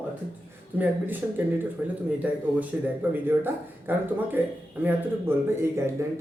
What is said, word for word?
অর্থাৎ তুমি admission candidate হলে তুমি এটা অবশ্যই দেখবা ভিডিওটা, কারণ তোমাকে আমি এতটুকু বলবো এই গাইডলাইন